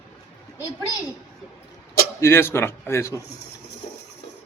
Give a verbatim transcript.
ఇది వేసుకోరా, అది వేసుకో.